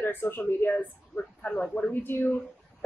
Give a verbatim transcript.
Our social media is, we're kind of like, what do we do?